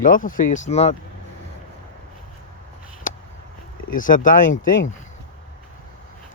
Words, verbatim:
Philosophy is not, it's a dying thing.